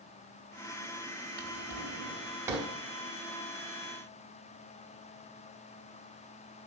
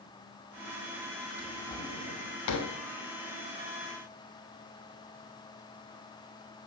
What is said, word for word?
(no speech)